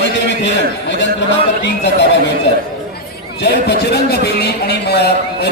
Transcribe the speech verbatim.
मैदान क्रमांक तीन चा ताबा घ्यायचा. जय बजरंग बेली आणि